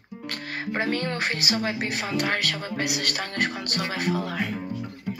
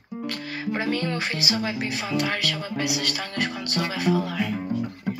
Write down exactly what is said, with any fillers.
Para mim, o meu filho só vai pifar, só vai para essas tangas quando souber falar.